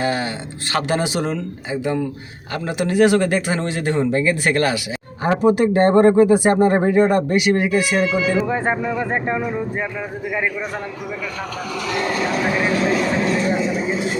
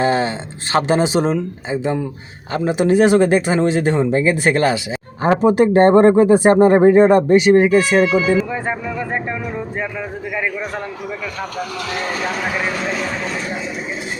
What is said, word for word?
সাবধানে চলুন একদম। আপনার তো নিজের চোখে দেখতেছেন, ওই যে দেখুন ভেঙে দিচ্ছে গ্লাস। আর প্রত্যেক ড্রাইভারে কইতেছে আপনারা ভিডিওটা বেশি বেশি করে শেয়ার করে দিন। আপনার কাছে একটা অনুরোধ যে আপনারা যদি গাড়ি ঘোড়া চালান খুব একটা সাবধান, মানে